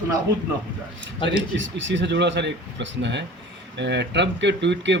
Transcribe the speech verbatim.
नाबूद ना हो जाए। अरे इसी से जुड़ा सर एक प्रश्न है, ट्रंप के ट्वीट के